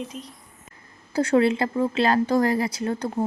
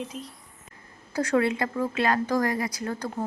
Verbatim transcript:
তো শরীরটা পুরো ক্লান্ত হয়ে গেছিলো, তো ঘুম